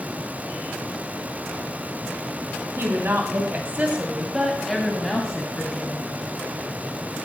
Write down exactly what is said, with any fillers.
He did not look at Cicely, but everyone else had pretty good.